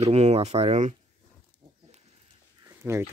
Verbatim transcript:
drumul afară. Uite.